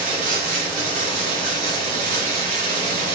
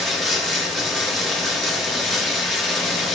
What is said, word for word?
(no speech)